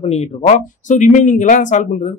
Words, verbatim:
பண்ணிக்கிட்டு இருக்கோம். So remaining எல்லாம் சால்வ் பண்றது